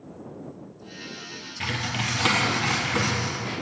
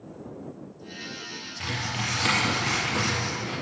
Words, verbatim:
(no speech)